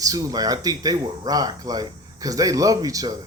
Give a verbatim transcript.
too. Like, I think they would rock, like, because they love each other.